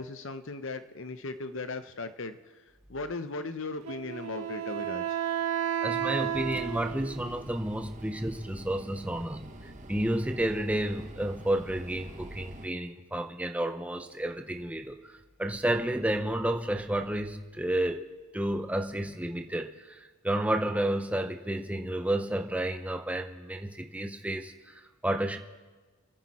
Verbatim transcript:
This is something that initiative that I've started. What is what is your opinion about it, Aviraj? As my opinion, water is one of the most precious resources on earth. We use it every day uh, for drinking, cooking, cleaning, farming, and almost everything we do. But sadly, the amount of fresh water is uh, to us is limited. Groundwater levels are decreasing, rivers are drying up, and many cities face water